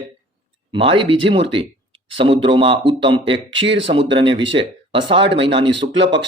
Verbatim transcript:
મારી બીજી મૂર્તિ સમુદ્રોમાં ઉત્તમ એક ક્ષીર સમુદ્રને વિશે અષાઢ મહિનાની શુક્લ પક્ષ